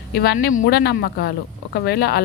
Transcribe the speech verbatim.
ఇవన్నీ మూఢనమ్మకాలు. ఒకవేళ